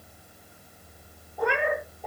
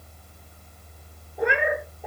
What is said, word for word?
(no speech)